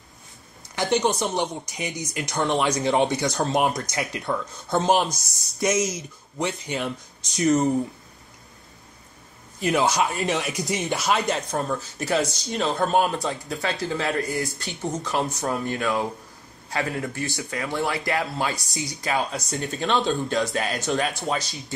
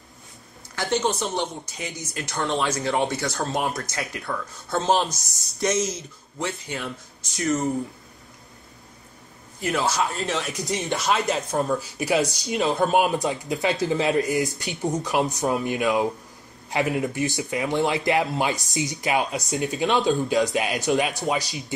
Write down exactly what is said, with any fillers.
I think on some level, Tandy's internalizing it all because her mom protected her. Her mom stayed with him to, you know, hi, you know, and continue to hide that from her because, you know, her mom is like, the fact of the matter is people who come from, you know, having an abusive family like that might seek out a significant other who does that. And so that's why she did.